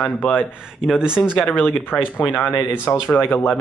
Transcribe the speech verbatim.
But, you know, this thing's got a really good price point on it. It sells for like eleven